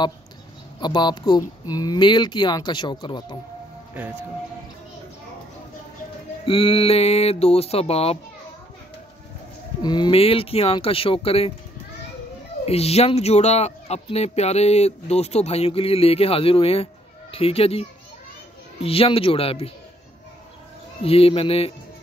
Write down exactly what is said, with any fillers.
आप अब आपको मेल की आंख का शौक करवाता हूँ। ले दोस्त, अब आप मेल की आंख का शौक करें। यंग जोड़ा अपने प्यारे दोस्तों भाइयों के लिए लेके हाजिर हुए हैं। ठीक है जी, यंग जोड़ा है अभी। ये मैंने